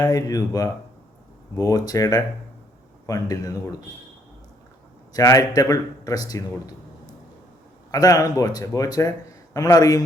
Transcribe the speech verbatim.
ആയിരം രൂപ ബോച്ചയുടെ ഫണ്ടിൽ നിന്ന് കൊടുത്തു, ചാരിറ്റബിൾ ട്രസ്റ്റിൽ നിന്ന് കൊടുത്തു. അതാണ് ബോച്ച. ബോച്ച നമ്മളറിയും